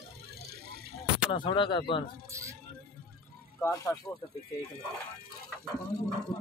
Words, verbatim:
अपना सोना का बन कार था सौ से पीछे एक